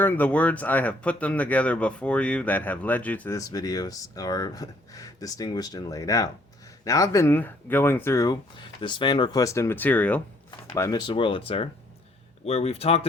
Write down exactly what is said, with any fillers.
The words, I have put them together before you, that have led you to this video are distinguished and laid out. Now, I've been going through this fan requested material by Mitch the Wurlitzer, where we've talked